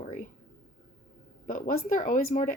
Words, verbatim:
story. But wasn't there always more to